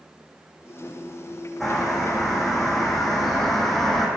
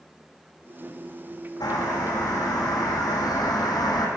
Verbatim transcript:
(no speech)